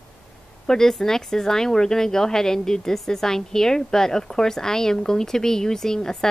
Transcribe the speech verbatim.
For this next design, we're going to go ahead and do this design here, but of course I am going to be using a set